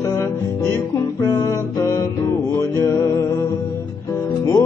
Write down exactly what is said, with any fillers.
e com prata no olhar.